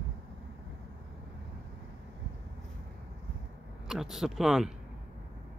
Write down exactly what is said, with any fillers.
That's the plan.